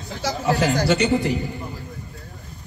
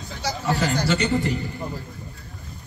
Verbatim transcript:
Enfin, vous avez écouté.